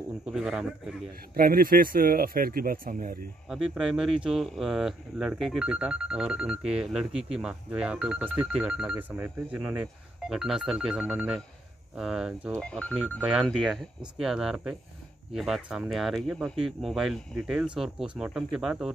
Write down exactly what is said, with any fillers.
उनको भी बरामद कर लिया है। प्राइमरी फेस अफेयर की बात सामने आ रही है। अभी प्राइमरी जो लड़के के पिता और उनके लड़की की मां जो यहाँ पे उपस्थित थी घटना के समय पे, जिन्होंने घटनास्थल के संबंध में जो अपनी बयान दिया है, उसके आधार पे ये बात सामने आ रही है। बाकी मोबाइल डिटेल्स और पोस्टमार्टम के बाद और